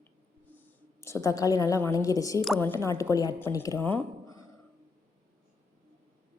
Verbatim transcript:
So தக்காளி நல்லா வணங்கிடுச்சு. இப்போ வந்துட்டு நாட்டுக்கோழி ஆட் பண்ணிக்கிறோம்.